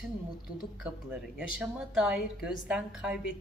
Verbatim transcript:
Tüm mutluluk kapıları, yaşama dair gözden kaybettiğiniz